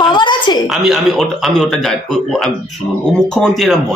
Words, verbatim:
পাওয়ার আছে। আমি আমি ওটা আমি ওটা যাই শুনুন, ও মুখ্যমন্ত্রী এরকম